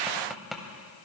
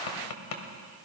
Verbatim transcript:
(no speech)